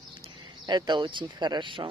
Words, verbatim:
Это очень хорошо.